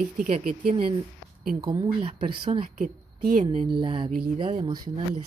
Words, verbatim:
característica que tienen en común las personas que tienen la habilidad emocional de